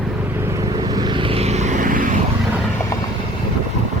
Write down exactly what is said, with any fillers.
(no speech)